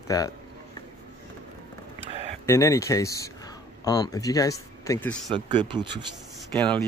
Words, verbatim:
that. In any case, um, if you guys think this is a good Bluetooth scanner,